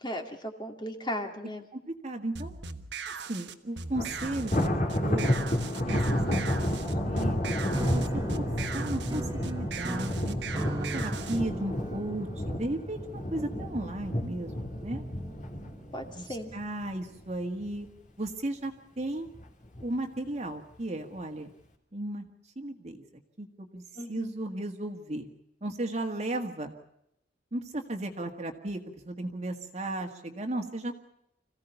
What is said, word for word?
É, fica complicado, Fica né. complicado. Então, assim, o conselho que eu te dou é exatamente você buscar uma possibilidade de uma terapia, de um coach, de repente uma coisa até online mesmo, né. Pode ser. Buscar isso aí. Você já tem o material, que é: "Olha, tem uma timidez aqui que eu Uhum. preciso resolver". Então você já leva não precisa fazer aquela terapia que a pessoa tem que conversar, chegar não, você já